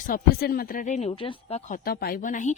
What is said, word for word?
sufficient मात्रा रे nutrients बा खत पाइबो नाही